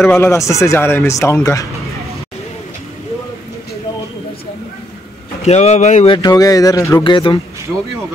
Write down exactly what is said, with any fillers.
वाला रास्ते से जा रहे हैं मिस टाउन का। क्या हुआ भाई, वेट हो गया इधर, रुक गए तुम? जो भी होगा।